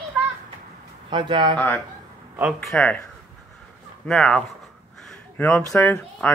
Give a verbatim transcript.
Hi, Dad. Hi. Okay. Now, you know what I'm saying? I